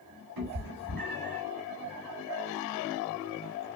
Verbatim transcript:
(no speech)